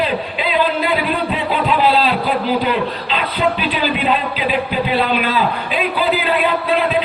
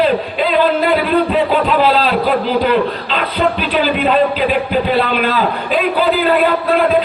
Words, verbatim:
এই অন্যের বিরুদ্ধে কথা বলার মতো আটষট্টি জন বিধায়ককে দেখতে পেলাম না। এই কদিন আগে আপনারা